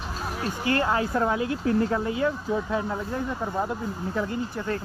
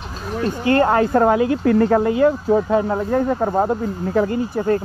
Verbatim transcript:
इसकी आइसर वाले की पिन निकल रही है, चोट फैर ना लग जाए, इसे करवा दो, पिन निकल गई नीचे से।